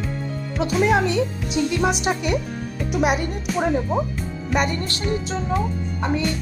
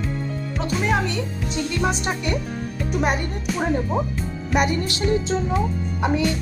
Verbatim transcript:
প্রথমে আমি চিংড়ি মাছটাকে একটু ম্যারিনেট করে নেব। ম্যারিনেশনের জন্য আমি